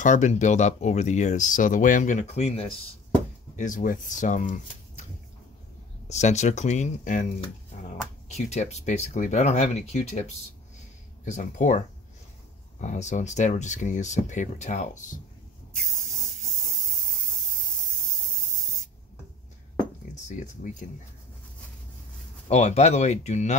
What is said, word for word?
carbon buildup over the years. So the way I'm going to clean this is with some sensor clean and uh, Q-tips basically, but I don't have any Q-tips because I'm poor. Uh, so instead we're just going to use some paper towels. You can see it's leaking. Oh, and by the way, do not